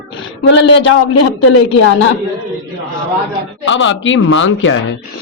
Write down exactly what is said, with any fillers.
बोला ले जाओ अगले हफ्ते लेके आना। अब आपकी मांग क्या है?